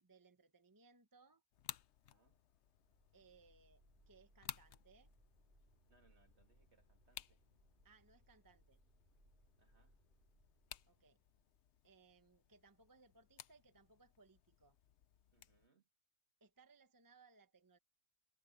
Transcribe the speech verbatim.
del entretenimiento, eh, que es cantante. No, no, no, no dije que era cantante. Ah, no es cantante. Ajá. Ok. Eh, que tampoco es deportista y que tampoco es político. Uh-huh. Está relacionado a la tecnología.